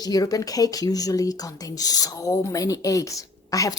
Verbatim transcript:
European cake usually contains so many eggs. I have